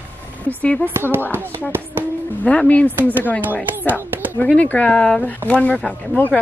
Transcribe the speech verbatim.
You see this little asterisk sign? That means things are going away. So we're gonna grab one more pumpkin. We'll grab